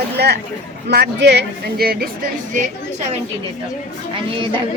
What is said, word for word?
mark जे म्हणजे distance जे सेव्हन्टीन येतं आणि दहावी